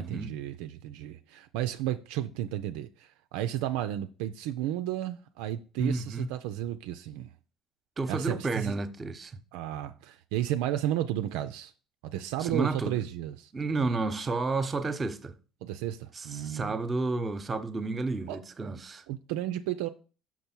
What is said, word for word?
Entendi, Uhum. entendi, entendi. Mas como é que. Deixa eu tentar entender. Aí você tá malhando peito segunda, aí terça você Uhum. tá fazendo o quê, assim? Tô É assim, fazendo perna na terça. ah, e aí você malha a semana toda, no caso. Até sábado ou Semana só toda. três dias? Não, não, só, só até sexta. Ou até sexta? Hum. Sábado, sábado, domingo é livre, é Ó, descanso. o treino de peito.